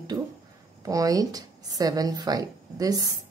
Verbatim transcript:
to zero point seven five. This